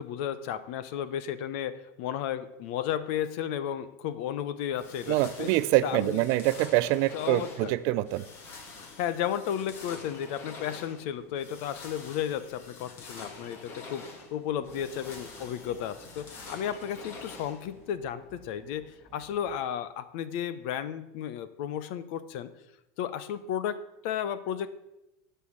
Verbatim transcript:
বোঝা যাচ্ছে আপনি আসলে বেশ এটা নিয়ে মনে হয় মজা পেয়েছিলেন এবং খুব অনুভূতি আছে না, না এটাতে। খুবই তা এক্সাইটমেন্ট আপনি মানে এটা একটা প্যাশনেট তো প আমাকে প্রজেক্টের মতন। হ্যাঁ, যেমনটা উল্লেখ করেছেন যে এটা আপনার প্যাশন ছিল। তো এটা তো আসলে বুঝাই যাচ্ছে আপনার কথা শুনে আপনার এটাতে খুব উপলব্ধি আছে এবং অভিজ্ঞতা আছে। তো আমি আপনার কাছে একটু সংক্ষিপ্তে জানতে চাই যে আসলেও আ আপনি যে ব্র্যান্ড মে প্রমোশন করছেন, তো আসলে প্রোডাক্টটা বা প্রজেক্ট